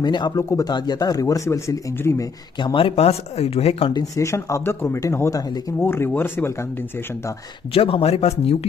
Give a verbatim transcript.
मैंने आप लोग को बता दिया था रिवर्सिबल सेल इंजरी में कि हमारे पास जो है कंडेंसेशन ऑफ द क्रोमेटिन होता है, लेकिन वो रिवर्सिबल कंडेंसेशन था। जब हमारे पास न्यूक्लियस